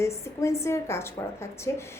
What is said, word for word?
সিকোয়েন্সের কাজ করা থাকছে